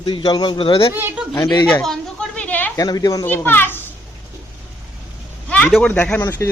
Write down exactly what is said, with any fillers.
তুই জল মাছগুলো ধরে দে, আমি বেরিয়ে যাই। কেন ভিডিও বন্ধ করবো? ভিডিও করে দেখায় মানুষকে।